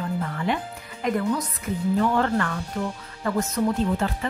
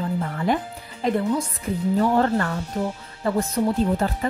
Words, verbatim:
animale ed è uno scrigno ornato da questo motivo tartarugo